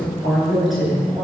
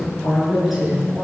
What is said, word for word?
or limited